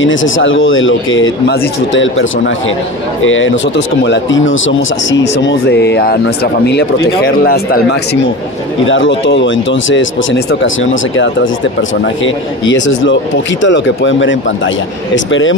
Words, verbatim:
Inés es algo de lo que más disfruté del personaje. Eh, nosotros como latinos somos así, somos de a nuestra familia protegerla hasta el máximo y darlo todo. Entonces, pues en esta ocasión no se queda atrás este personaje y eso es lo poquito de lo que pueden ver en pantalla. Esperemos